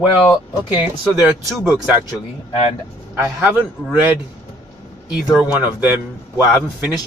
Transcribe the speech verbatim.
Well, okay, so there are two books actually, and I haven't read either one of them. Well, I haven't finished